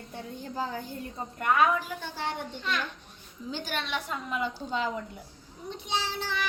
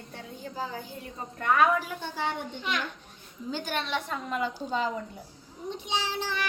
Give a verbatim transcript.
तर हे बघा हेलिकॉप्टर आवडलं का आराध्य तुला? मित्रांना सांग मला खूप आवडलं.